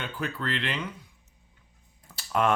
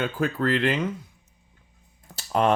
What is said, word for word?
A quick reading. Uh,